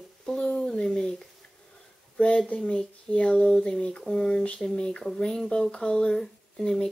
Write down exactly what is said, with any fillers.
blue, they make red, they make yellow, they make orange, they make a rainbow color, and they make